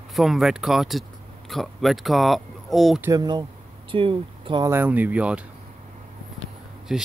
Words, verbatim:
from Redcar to Redcar Ore Terminal to Carlisle New Yard.